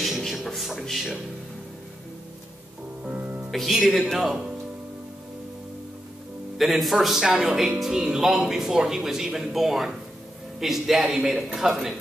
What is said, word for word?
relationship or friendship. But he didn't know that in First Samuel eighteen, long before he was even born, his daddy made a covenant